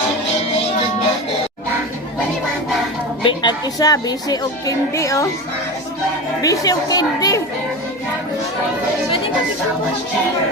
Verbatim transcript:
At isa, busy og candy, oh. Busy og candy. Pwede pa